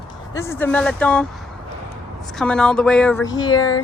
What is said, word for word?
This is the Meleton. It's coming all the way over here.